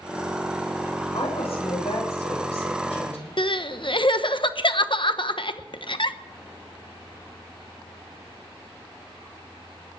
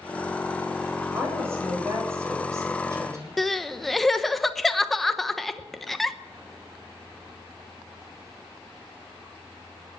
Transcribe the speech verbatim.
How was your birthday celebrated? God.